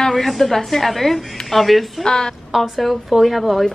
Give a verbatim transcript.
Uh, we have the best night ever. Obviously. Uh, also, fully have a lollipop.